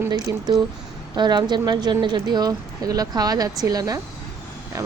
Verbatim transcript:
কিন্তু রমজান মাস জন্য যদিও এগুলো খাওয়া যাচ্ছিল না।